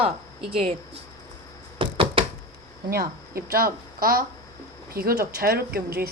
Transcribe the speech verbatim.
이게 뭐냐 입자가 비교적 자유롭게 움직일